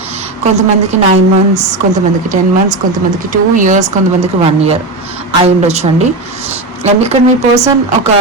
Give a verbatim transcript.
కొంతమందికి nine months కొంతమందికి ten months కొంతమందికి టూ ఇయర్స్ కొంతమందికి వన్ ఇయర్ అయి ఉండొచ్చు అండి. అండ్ ఇక్కడ మీ పర్సన్ ఒక